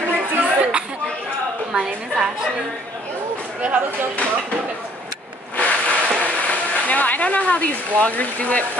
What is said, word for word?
My name is Ashley. No, I don't know how these vloggers do it.